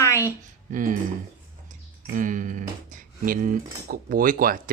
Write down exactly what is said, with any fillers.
อืมอืมมินโอ้ยกว่า